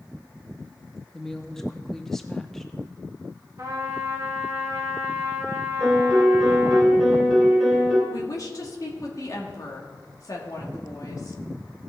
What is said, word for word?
The meal was quickly dispatched. "We wish to speak with the Emperor," said one of the boys.